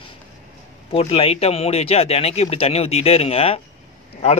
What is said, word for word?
போட்டு லைட்டாக மூடி வச்சு அது எனக்கு இப்படி தண்ணி ஊற்றிக்கிட்டே இருங்க. அடுத்து